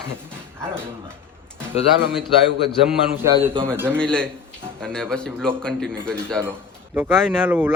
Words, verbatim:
તો ચાલો મિત્રો આવ્યું કે જમવાનું છે આજે તો અમે જમી લે અને પછી બ્લોગ કન્ટિન્યુ કરી ચાલો તો કાંઈ ને હાલો